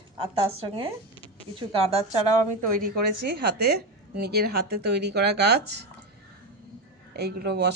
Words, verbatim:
আর তার সঙ্গে কিছু গাঁদার চারাও আমি তৈরি করেছি হাতে, নিজের হাতে তৈরি করা গাছ। এইগুলো বস